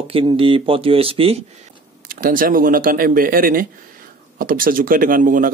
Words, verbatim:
login di port U S B, dan saya menggunakan M B R ini, atau bisa juga dengan menggunakan